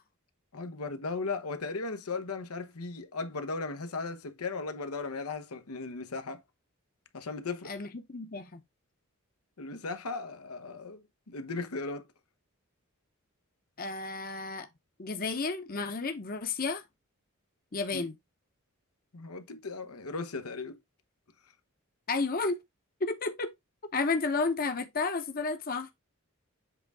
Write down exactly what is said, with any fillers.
اكبر دولة، هو تقريبا السؤال ده مش عارف فيه اكبر دولة من حيث عدد السكان ولا اكبر دولة من حيث من المساحة، عشان بتفرق. آه، من حيث المساحة. المساحة آه، اديني اختيارات. آه جزائر، مغرب، روسيا، يابان. هو انت بت... روسيا تقريبا. ايوه. عارفه انت لو انت هبتها بس طلعت صح.